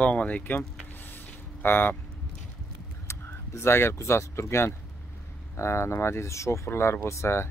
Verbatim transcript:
Assalomu alaykum. Biz agar kuzatib turgan nima deydi, shoferlar bo'lsa